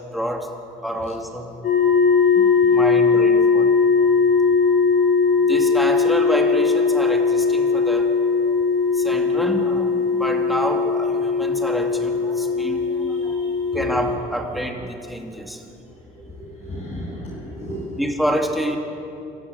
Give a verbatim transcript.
Droughts are also mind rainfall. These natural vibrations are existing for the central, but now humans are achieved speed can up- update the changes. Deforestation